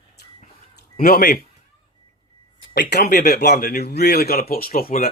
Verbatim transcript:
You know what I mean? It can be a bit bland and you really got to put stuff with it.